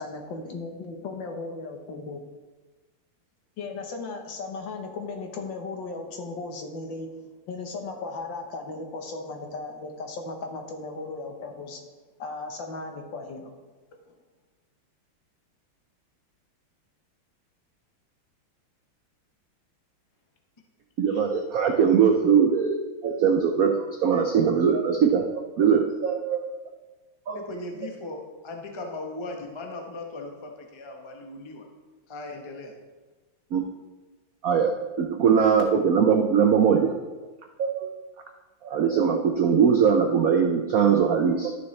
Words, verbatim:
sana kumtume tume huru ya uchunguzi. Yeah, nasema samahani, kumbe ni tume huru ya uchunguzi. Nili nilisoma kwa haraka niliposoma nika nikasoma kama tume huru ya uchunguzi. Uh, samahani kwa hilo. I can go through the, in terms of records. Kama nasikika vizuri, nasikika vizuri. Kwenye vifo andika mauaji, maana hakuna watu walikufa peke yao, waliuliwa. Haya, endelea. Haya, kuna okay, namba namba moja alisema kuchunguza na kubaini chanzo halisi